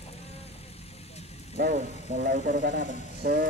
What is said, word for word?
Lalu mulai dari kanan.